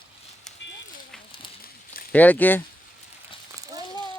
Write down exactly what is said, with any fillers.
ಹೇಳಿಕೆ